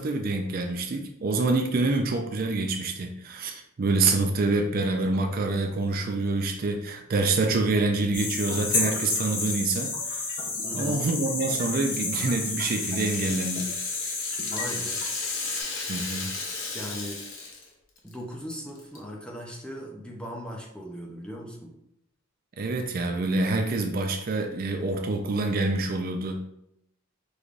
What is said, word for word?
bir denk gelmiştik. O zaman ilk dönemim çok güzel geçmişti. Böyle sınıfta hep beraber makara konuşuluyor işte. Dersler çok eğlenceli geçiyor. Zaten herkes tanıdığın insan. Ama ondan sonra yine bir şekilde engellendi. Vay be. Yani dokuzuncu sınıfın arkadaşlığı bir bambaşka oluyordu biliyor musun? Evet ya böyle herkes başka e, ortaokuldan gelmiş oluyordu.